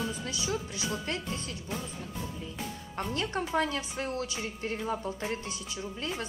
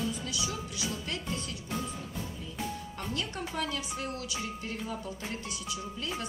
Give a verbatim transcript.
бонусный счет пришло пять тысяч бонусных рублей. А мне компания, в свою очередь, перевела полторы тысячи рублей